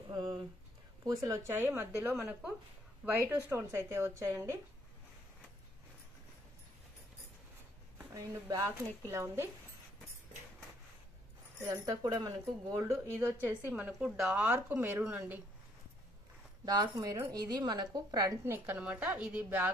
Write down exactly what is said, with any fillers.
పూసలు వచ్చాయి, మధ్యలో మనకు వైట్ స్టోన్స్ అయితే వచ్చాయండి. అండ్ బ్యాక్ నెక్ ఇలా ఉంది. ఇదంతా కూడా మనకు గోల్డ్. ఇది వచ్చేసి మనకు డార్క్ మెరూన్ అండి, డార్క్ మెరూన్. ఇది మనకు ఫ్రంట్ నెక్ అన్నమాట, ఇది బ్యాక్